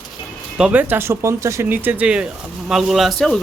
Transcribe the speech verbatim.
তবে চারশো পঞ্চাশের নিচে যে মালগুলো আছে